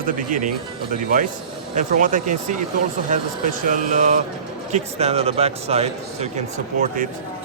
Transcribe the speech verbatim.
the beginning of the device, and from what I can see, it also has a special uh, kickstand at the back side, so you can support it